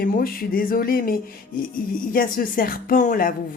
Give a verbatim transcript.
Les mots, je suis désolée, mais il y, y a ce serpent là, vous